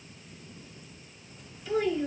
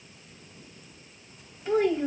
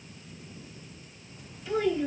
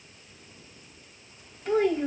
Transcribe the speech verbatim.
Buyurun.